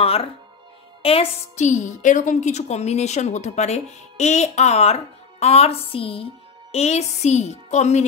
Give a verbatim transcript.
আর S T এরকম কিছু combination হতে পারে, এ আর আর সি এ সি কম্বিনেশন